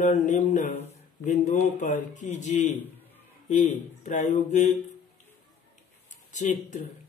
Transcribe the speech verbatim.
निम्न बिंदुओं पर कीजिए। ए प्रायोगिक चित्र